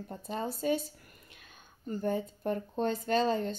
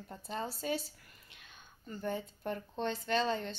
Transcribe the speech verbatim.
pats celsies, bet par ko es vēlējos